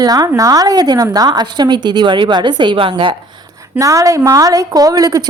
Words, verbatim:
எல்லாம் நாளைய தினம்தான் அஷ்டமி திதி வழிபாடு செய்வாங்க. நாளை மாலை கோவிலுக்கு